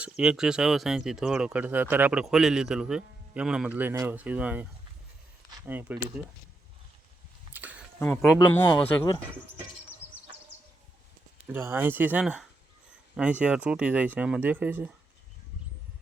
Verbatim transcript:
એક જેસ આવ્યો છે અહીંથી થોડો કડશે અત્યારે આપણે ખોલી લીધેલું છે એમણાં જ લઈને આવ્યો સીધો અહીંયા અહીં પડ્યું છે એમાં પ્રોબ્લેમ શું આવશે ખબર જો અહીંથી છે ને અહીંથી આ તૂટી જાય છે એમાં દેખાય છે